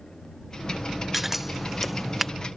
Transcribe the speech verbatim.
(no speech)